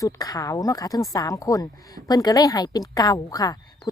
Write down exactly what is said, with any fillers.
สุดขาวเนาะค่ะทั้งสามคนเพิ่นก็เลยให้เป็นเก่าค่ะ